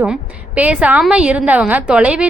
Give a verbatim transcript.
பேசாமல் இருந்தவங்க தொலைவில்